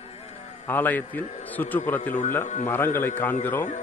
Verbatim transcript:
ஆலயத்தின் சுற்றுப்புறத்தில் உள்ள மரங்களை காண்கிறோம்.